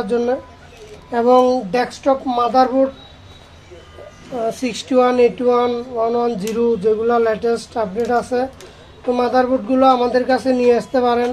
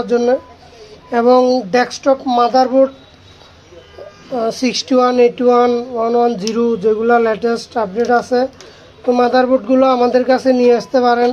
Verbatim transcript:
জন্য এবং desktop motherboard sixty one eighty one one one zero যেগুলো লেটেস্ট আপডেট আছে তো মাদারবোর্ডগুলো আমাদের কাছে নিয়ে আসতে পারেন।